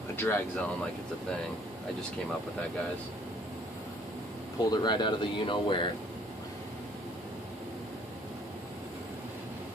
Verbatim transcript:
a drag zone like it's a thing. I just came up with that, guys. Pulled it right out of the you-know-where.